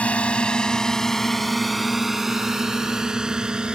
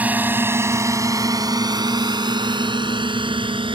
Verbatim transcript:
(no speech)